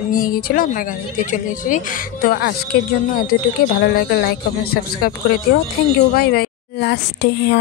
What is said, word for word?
নিয়ে গিয়েছিলো, আমরা গাড়িতে চলে এসেছি। তো আজকের জন্য এতটুকুই, ভালো লাগে লাইক কমেন্ট সাবস্ক্রাইব করে দিও। Thank you, bye bye. লাস্টে